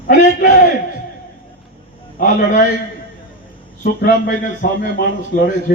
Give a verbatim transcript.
અને એટલે આ લડાઈ સુખરામભાઈને સામે માણસ લડે છે.